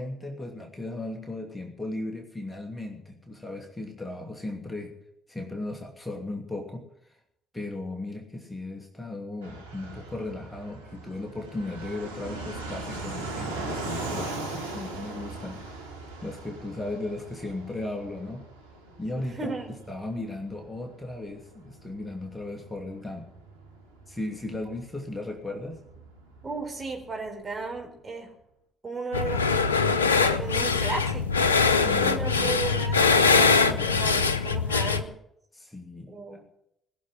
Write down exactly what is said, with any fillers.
Pues me ha quedado algo de tiempo libre finalmente. Tú sabes que el trabajo siempre, siempre nos absorbe un poco, pero mira que sí he estado como un poco relajado y tuve la oportunidad de ver otra vez los clásicos de cine, los que más me gustan, los que tú sabes de los que siempre hablo, ¿no? Y ahorita estaba mirando otra vez, estoy mirando otra vez Forrest Gump. Sí, sí la has visto, sí la recuerdas. Uh, sí, Forrest Gump es uno de los un clásico. Una muy buena película de Tom Hanks. Sí,